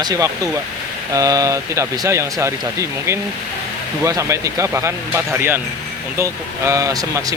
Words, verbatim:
Masih waktu, Pak. E, tidak bisa yang sehari jadi, mungkin dua sampai tiga bahkan empat harian untuk e, semaksimal